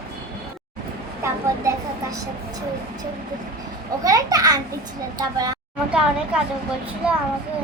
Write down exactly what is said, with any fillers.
তারপর দেখা তার সাথে ছবি ছবি ওখানে একটা আন্টি ছিল, তারপর আমাকে অনেক আদর বলছিল আমাকে